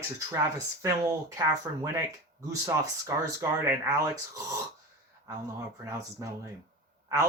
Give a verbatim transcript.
to Travis Fimmel, Catherine Winnick, Gustav Skarsgård, and Alex, I don't know how to pronounce his middle name,